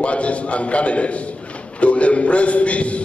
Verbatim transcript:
parties and candidates to embrace peace